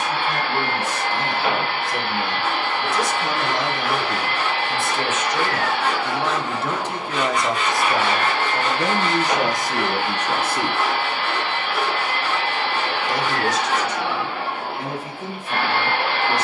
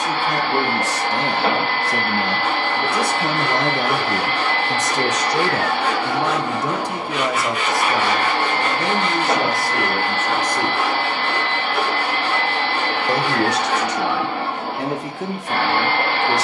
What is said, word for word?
can't really stand, said the man. But just come and lie down here and stare straight up. And mind you, don't take your eyes off the sky, and then you shall see what you shall see. Then he wished to try, and if he couldn't find her,